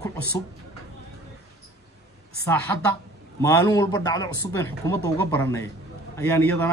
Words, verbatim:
ku cusub saaxadda maalin walba dhacdo cusub ee xukuumadda uga baranay ayaan iyadana